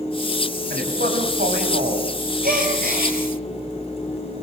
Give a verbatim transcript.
Adesso qua sono spaventato.